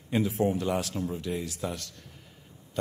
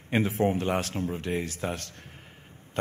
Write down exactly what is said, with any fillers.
in the forum the last number of days that